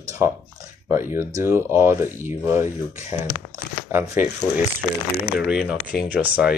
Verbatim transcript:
top, but you do all the evil you can. Unfaithful Israel, during the reign of King Josiah,